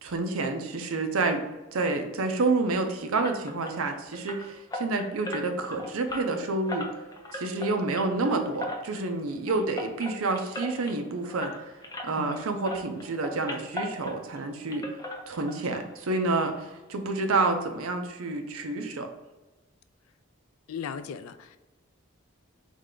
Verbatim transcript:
存钱，其实在在在收入没有提高的情况下，其实现在又觉得可支配的收入其实又没有那么多，就是你又得必须要牺牲一部分，呃，生活品质的这样的需求才能去存钱，所以呢，就不知道怎么样去取舍。了解了。